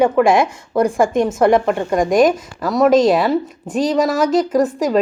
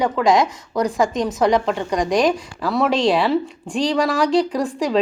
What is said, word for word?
கூட ஒரு சத்தியம் சொல்லப்பட்டிருக்கிறது. நம்முடைய ஜீவனாகிய கிறிஸ்து